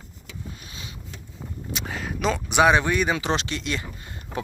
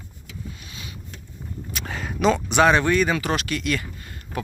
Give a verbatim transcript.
Ну, зараз виїдемо трошки і